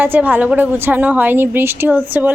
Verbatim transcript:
আছে, ভালো করে গুছানো হয়নি, বৃষ্টি হচ্ছে বলে